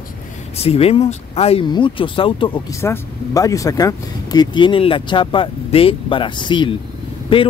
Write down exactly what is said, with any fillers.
Si vemos, hay muchos autos, o quizás varios acá, que tienen la chapa de Brasil, pero